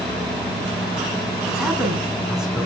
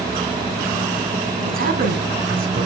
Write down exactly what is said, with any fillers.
What's happening?